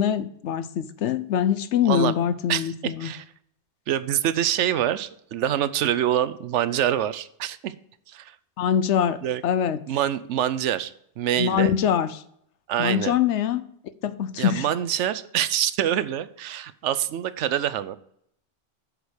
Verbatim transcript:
Ne var sizde? Ben hiç bilmiyorum Valla Bartın'ın mesela. ya bizde de şey var. Lahana türevi olan mancar var. Pancar, Ya, evet. man, mancar. M ile. Mancar. Mancar Aynen. ne ya? İlk defa Ya duydum. mancar şöyle. Aslında kara lahana.